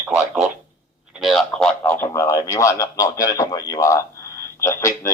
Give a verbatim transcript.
It's quite good. You can hear that quite well from where I am. You might not, not get it from where you are. So I think the